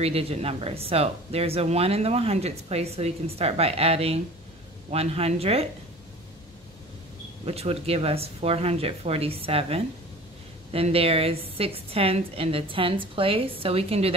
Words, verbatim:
three-digit number. So there's a one in the one hundredths place, so we can start by adding one hundred, which would give us four hundred forty-seven. Then there is six tens in the tens place, so we can do that